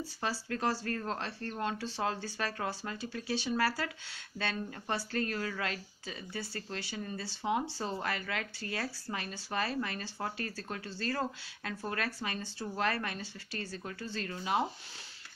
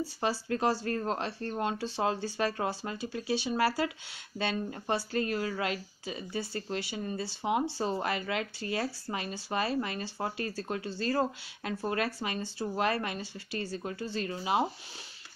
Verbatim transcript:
First, because we if we want to solve this by cross multiplication method, then firstly you will write this equation in this form. So I'll write three x minus y minus forty is equal to zero, and four x minus two y minus fifty is equal to zero. Now